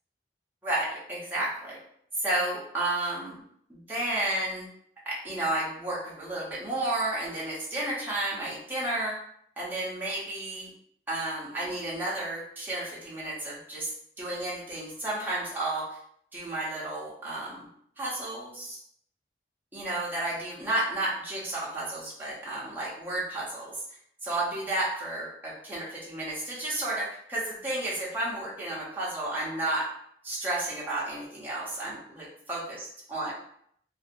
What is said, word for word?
Right, exactly. So, um, then, uh, you know, I work a little bit more and then it's dinner time, I eat dinner, and then maybe um, I need another ten or fifteen minutes of just doing anything. Sometimes I'll do my little um, puzzles, you know, that I do, not not jigsaw puzzles, but um, like word puzzles. So I'll do that for uh, ten or fifteen minutes to just sort of, because the thing is, if I'm working on a puzzle, I'm not stressing about anything else. I'm like focused on.